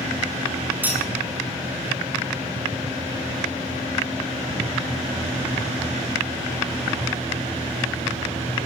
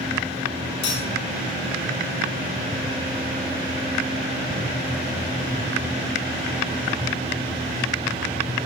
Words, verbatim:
(no speech)